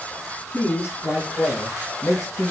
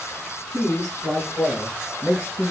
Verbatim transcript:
He is quite quiet, makes tea